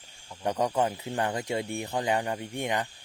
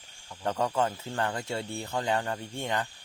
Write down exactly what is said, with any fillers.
แล้วก็ก่อนขึ้นมาก็เจอดีเข้าแล้วนะพี่ๆนะ